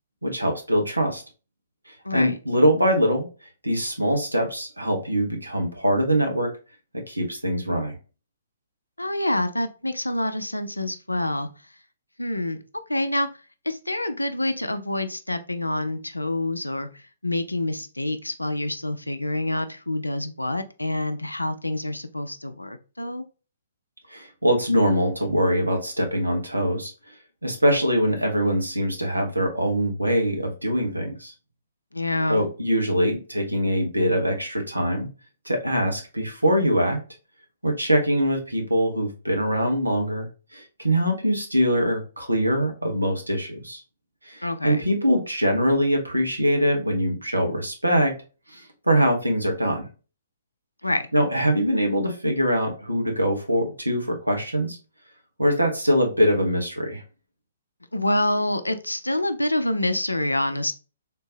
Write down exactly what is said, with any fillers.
which helps build trust. And Right. little by little, these small steps help you become part of the network that keeps things running. Oh, yeah, that makes a lot of sense as well. Hmm. Okay. Now, is there a good way to avoid stepping on toes or making mistakes while you're still figuring out who does what and how things are supposed to work, though? Well, it's normal to worry about stepping on toes, especially when everyone seems to have their own way of doing things. Yeah. So, usually, taking a bit of extra time to ask before you act or checking in with people who've been around longer can help you steer clear of most issues. And Okay. people generally appreciate it when you show respect for how things are done. Right. Now, have you been able to figure out who to go for to for questions, or is that still a bit of a mystery? Well, it's still a bit of a mystery, honestly.